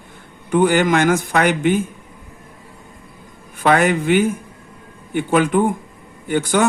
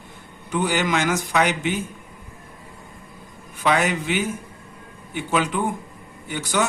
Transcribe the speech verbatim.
to A minus five B five B equal to एक सौ